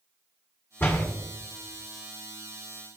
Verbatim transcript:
(no speech)